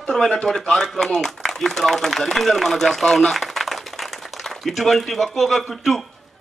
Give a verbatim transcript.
మహత్తరమైనటువంటి కార్యక్రమం తీసుకురావడం జరిగిందని మనం చేస్తా ఉన్నా. ఇటువంటి ఒక్కొక్క కిట్టు